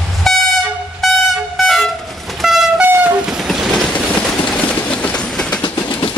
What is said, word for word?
(no speech)